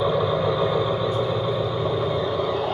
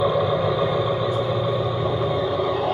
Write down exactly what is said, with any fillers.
(no speech)